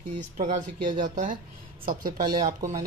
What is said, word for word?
कि इस प्रकार से किया जाता है। सबसे पहले आपको मैंने